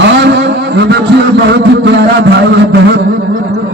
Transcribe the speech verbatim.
और देखिए बहुत ही प्यारा भाई है, बहुत